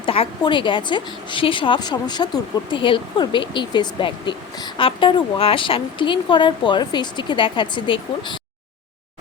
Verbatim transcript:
দাগ পড়ে গেছে সেসব সমস্যা দূর করতে হেল্প করবে এই ফেস প্যাকটি। আফটার ওয়াশ আমি ক্লিন করার পর ফেসটিকে দেখাচ্ছি, দেখুন